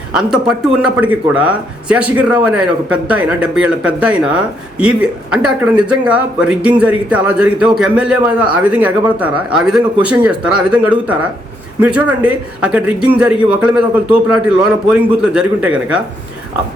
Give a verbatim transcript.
అంత పట్టు ఉన్నప్పటికీ కూడా శేషగిరిరావు అనే ఆయన ఒక పెద్ద ఆయన, డెబ్బై ఏళ్ళ పెద్ద ఆయన, ఈ అంటే అక్కడ నిజంగా రిగ్గింగ్ జరిగితే అలా జరిగితే ఒక ఎమ్మెల్యే మీద ఆ విధంగా ఎగబడతారా? ఆ విధంగా క్వశ్చన్ చేస్తారా? ఆ విధంగా అడుగుతారా? మీరు చూడండి, అక్కడ రిగ్గింగ్ జరిగి ఒకరి మీద ఒకరు తోపులాటి లోన పోలింగ్ బూత్లో జరిగి ఉంటే కనుక